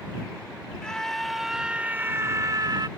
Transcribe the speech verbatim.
(no speech)